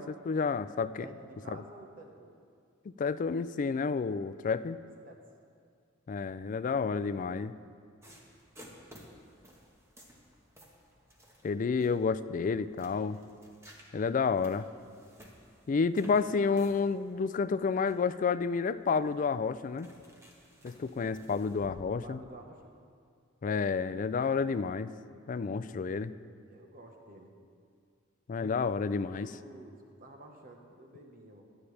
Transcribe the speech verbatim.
Não sei se tu já sabe quem. Tu sabe. O Teto M C, né? O Trap. É, ele é da hora demais. Ele, eu gosto dele e tal. Ele é da hora. E tipo assim, um dos cantores que eu mais gosto, que eu admiro, é Pablo do Arrocha, né? Não sei se tu conhece Pablo do Arrocha. É, ele é da hora demais. É monstro ele. É da hora demais.